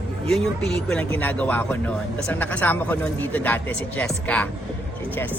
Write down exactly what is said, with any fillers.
Yun yung pelikulang ginagawa ko noon. Tapos ang nakasama ko noon dito dati si Cheska. Si Cheska.